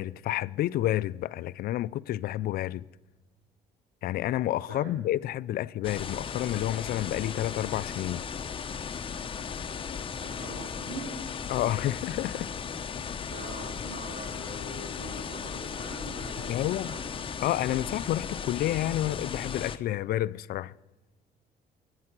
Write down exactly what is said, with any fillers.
بارد، فحبيته بارد بقى، لكن انا ما كنتش بحبه بارد. يعني انا مؤخرا بقيت احب الاكل بارد، مؤخرا اللي هو مثلا بقالي ثلاث اربع سنين. اه. هو اه انا من ساعه ما رحت الكليه يعني وانا بقيت بحب الاكل بارد بصراحه.